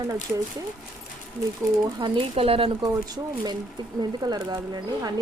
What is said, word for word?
వచ్చేసి మీకు honey colour అనుకోవచ్చు, మెంతి మెంతి కలర్ కాదులేండి, హనీ